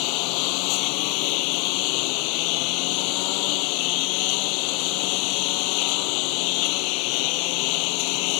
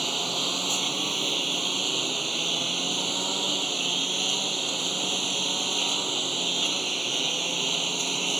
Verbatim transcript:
(no speech)